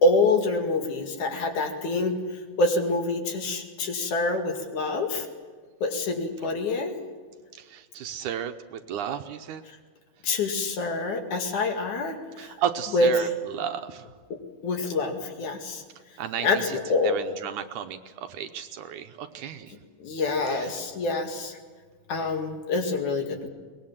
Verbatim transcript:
older movies that had that theme was a movie to sh- to serve with love with Sidney Poitier. To serve with love, you said? To sir S I R Oh, to with serve love. with love, yes. A That's nineteen sixty-seven drama comic of age story. Okay. yes, yes. Um, it's a really good